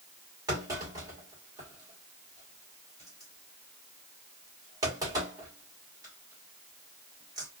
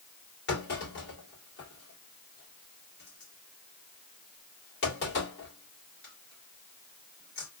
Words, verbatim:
(no speech)